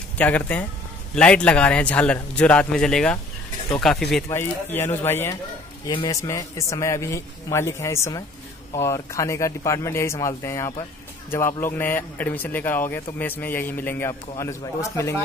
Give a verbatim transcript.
क्या करते हैं, लाइट लगा रहे हैं, झालर जो रात में जलेगा, तो काफ़ी बेहतर। भाई ये अनुज भाई हैं, ये मेस में इस समय अभी मालिक हैं इस समय, और खाने का डिपार्टमेंट यही संभालते हैं यहाँ पर। जब आप लोग नए एडमिशन लेकर आओगे तो मेस में यही मिलेंगे आपको, अनुज भाई दोस्त मिलेंगे।